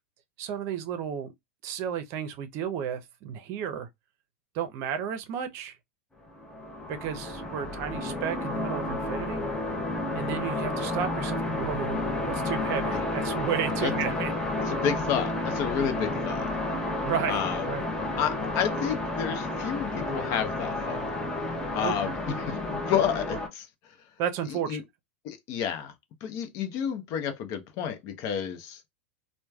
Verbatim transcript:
some of these little silly things we deal with in here don't matter as much because we're a tiny speck in the middle of infinity, and then you have to stop yourself and go, "Oh, it's too heavy. That's way too That's heavy." that's a big thought. That's a really big thought. Right, Um, right. I I think there's few people who have that thought. Um, but That's y- y- unfortunate. y- yeah, but you, you do bring up a good point because